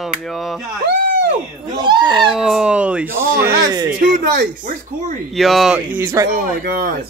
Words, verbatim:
Yo. God damn. Yo, holy oh, shit. That's too nice. Where's Corey? Yo, he's right. Oh my god.